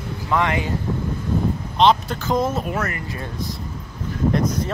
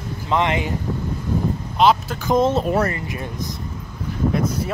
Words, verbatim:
my optical oranges. It's the